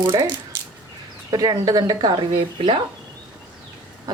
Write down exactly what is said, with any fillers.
കൂടെ ഒരു രണ്ട് തണ്ട് കറിവേപ്പില,